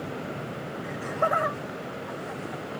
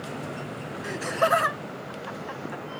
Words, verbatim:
(no speech)